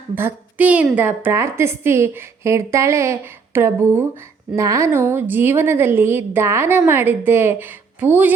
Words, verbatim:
ಭಕ್ತಿಯಿಂದ ಪ್ರಾರ್ಥಿಸಿ ಹೇಳ್ತಾಳೆ, ಪ್ರಭು ನಾನು ಜೀವನದಲ್ಲಿ ದಾನ ಮಾಡಿದ್ದೆ, ಪೂಜೆ